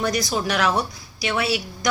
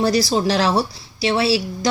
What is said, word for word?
मध्ये सोडणार आहोत तेव्हा एकदम